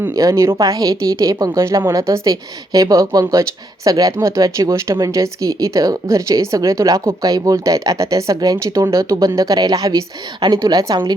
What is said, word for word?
निरूपा आहे ती इथे पंकजला म्हणत असते, हे बघ पंकज, सगळ्यात महत्त्वाची गोष्ट म्हणजेच की इथं घरचे सगळे तुला खूप काही बोलतायत. आता त्या सगळ्यांची तोंड तू बंद करायला हवीस आणि तुला चांगली